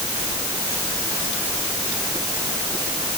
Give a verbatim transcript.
(no speech)